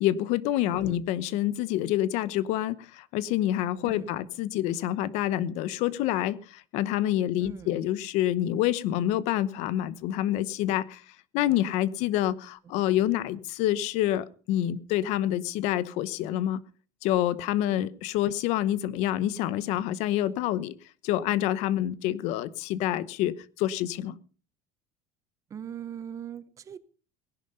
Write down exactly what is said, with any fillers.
也不会动摇你本身自己的这个价值观，而且你还会把自己的想法大胆地说出来，让他们也理解，嗯。就是你为什么没有办法满足他们的期待。那你还记得，呃，有哪一次是你对他们的期待妥协了吗？就他们说希望你怎么样，你想了想好像也有道理，就按照他们这个期待去做事情了。嗯，这